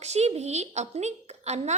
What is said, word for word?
पक्षी भी अपनी अन्ना